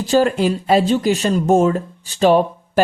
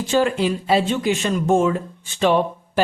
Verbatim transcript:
Teacher in Education Board stop